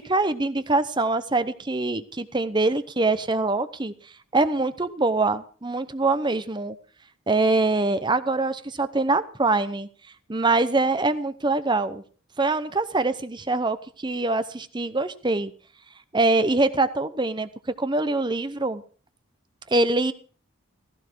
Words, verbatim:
Fica aí de indicação, a série que, que tem dele, que é Sherlock, é muito boa, muito boa mesmo. É, agora eu acho que só tem na Prime, mas é, é muito legal. Foi a única série assim, de Sherlock que eu assisti e gostei. É, e retratou bem, né? Porque como eu li o livro, ele